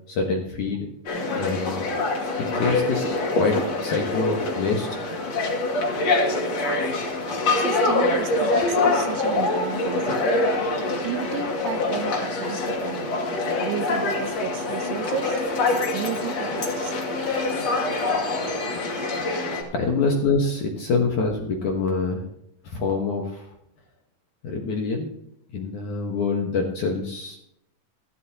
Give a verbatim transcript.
certain feed. Uh, it creates this quite cycle of waste. Again, it's like very timelessness itself has become a form of rebellion in a world that sells